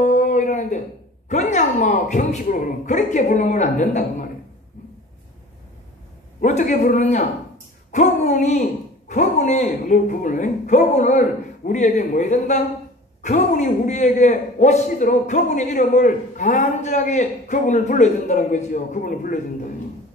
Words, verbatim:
이러는데 그냥 막 형식으로 부르면 그렇게 부르면 안 된다 그 말이에요. 어떻게 부르느냐? 그분이 그분이 뭐 그분을 그분을 우리에게 뭐 해야 된다? 그분이 우리에게 오시도록 그분의 이름을 간절하게 그분을 불러야 된다는 거지요. 그분을 불러야 된다.